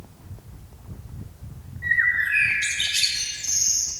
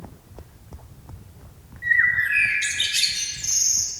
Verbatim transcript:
(no speech)